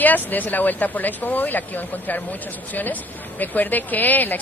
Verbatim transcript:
Dese la vuelta por la Expo Móvil, aquí va a encontrar muchas opciones. Recuerde que la